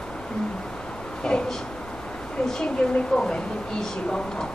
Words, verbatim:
嗯，迄个迄个圣经咧讲的迄意思讲吼。